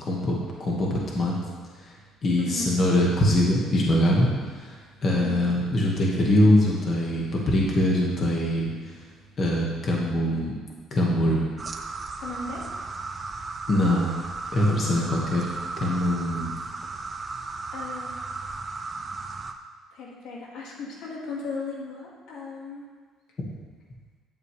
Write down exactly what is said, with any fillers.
com, com polpa de tomate e cenoura cozida e esmagada. Uh, juntei caril, juntei paprika, juntei uh, cambu, cambur. Não, é uma versão qualquer. Cambu. Espera, uh, espera, acho que me está na ponta da língua. Uh...